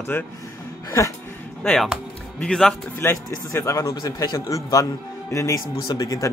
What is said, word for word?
hatte. Naja, wie gesagt, vielleicht ist das jetzt einfach nur ein bisschen Pech und irgendwann in den nächsten Boostern beginnt dann